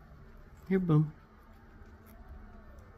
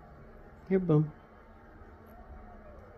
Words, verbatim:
You're boom.